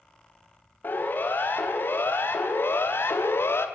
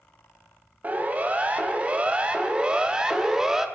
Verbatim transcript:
(no speech)